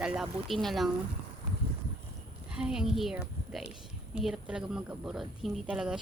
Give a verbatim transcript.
Tala, buti na lang. Ay, ang hirap guys. Mahirap talaga mag-abroad. Hindi talaga